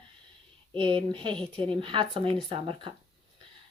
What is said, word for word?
maxay hayteen maxaad samaynaysaa marka